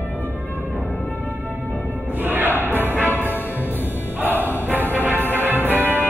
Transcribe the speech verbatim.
(no speech)